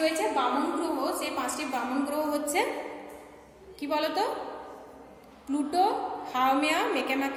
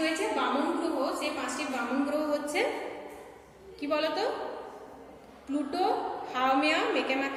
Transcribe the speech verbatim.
রয়েছে বামন গ্রহ, সেই পাঁচটি বামন গ্রহ হচ্ছে কি বলতো? প্লুটো, হাওমেয়া, মেকামা